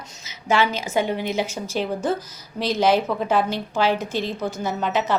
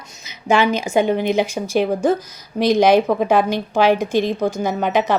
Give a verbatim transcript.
దాన్ని అసలు నిర్లక్ష్యం చేయవద్దు. మీ లైఫ్ ఒక టర్నింగ్ పాయింట్ తిరిగిపోతుంది అనమాట.